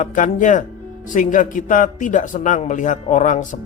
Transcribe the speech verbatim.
sehingga kita tidak senang melihat orang seperti